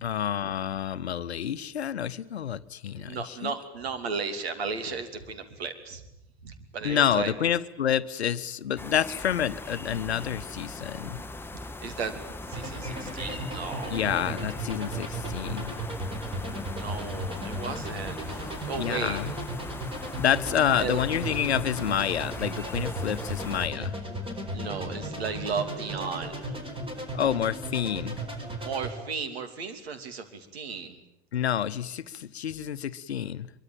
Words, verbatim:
Uh, Malaysia? No, she's not Latina. No, she... not not Malaysia. Malaysia is the Queen of Flips. But no, like, the Queen of Flips is, but that's from a, a, another season. Is that season sixteen? No. Yeah, that's season sixteen. No, it wasn't. Oh yeah. Wait. That's uh the one you're thinking of is Maya. Like the Queen of Flips is Maya. No, it's like Love Dion. Oh, Morphine. Morphine. Morphine's from season fifteen. No, she's six. She's season sixteen.